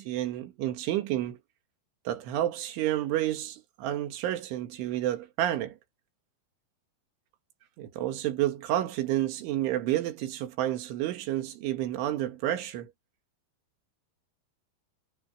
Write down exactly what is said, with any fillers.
in, in thinking that helps you embrace uncertainty without panic. It also builds confidence in your ability to find solutions even under pressure.